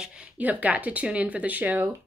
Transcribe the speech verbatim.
You have got to tune in for the show.